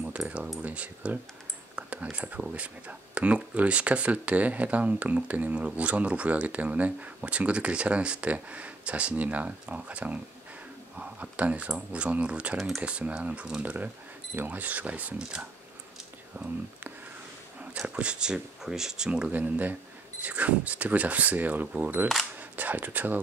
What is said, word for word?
모드에서 얼굴 인식을 간단하게 살펴보겠습니다. 등록을 시켰을 때 해당 등록된 인물을 우선으로 부여하기 때문에 뭐 친구들끼리 촬영했을 때 자신이나 어 가장 어 앞단에서 우선으로 촬영이 됐으면 하는 부분들을 이용하실 수가 있습니다. 지금 잘 보실지 보이실지 모르겠는데 지금 스티브 잡스의 얼굴을 잘 쫓아가고